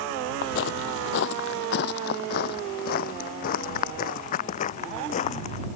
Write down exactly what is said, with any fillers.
(no speech)